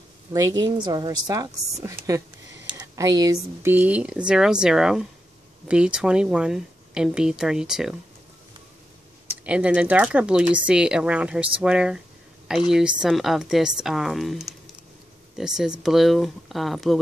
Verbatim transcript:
leggings or her socks. I used B zero zero, B twenty-one, and B thirty-two. And then the darker blue you see around her sweater, I used some of this, um, this is blue, uh, blue